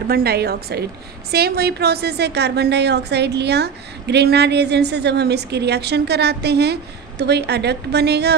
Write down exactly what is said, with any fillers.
Carbon dioxide. Same वही process है, carbon dioxide लिया, ग्रिग्नार्ड रिएजेंट से जब हम इसकी रिएक्शन कराते हैं तो वही अडक्ट बनेगा